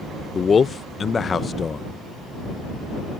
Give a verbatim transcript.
The Wolf and the House Dog.